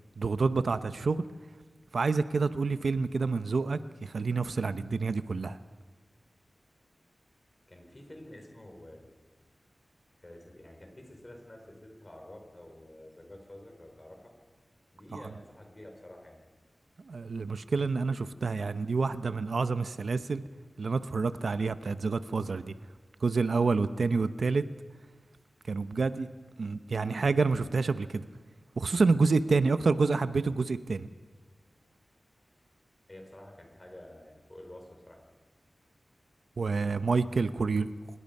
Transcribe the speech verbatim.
ضغوطات بتاعة الشغل. فعايزك كده تقولي فيلم كده من ذوقك يخليني افصل عن الدنيا دي كلها. كان في فيلم اسمه يعني كان في سلسله اسمها سلسله العراب او ذا جاد فازر لو تعرفها، دي اه انصحك بيها بصراحه يعني. المشكلة ان انا شفتها، يعني دي واحدة من اعظم السلاسل اللي انا اتفرجت عليها بتاعت ذا جاد فازر دي. الجزء الاول والتاني والتالت كانوا بجد يعني حاجة انا ما شفتهاش قبل كده، وخصوصا الجزء التاني اكتر جزء حبيته الجزء التاني. هي بصراحه كانت حاجه يعني فوق الوصف بصراحه. ومايكل كوريو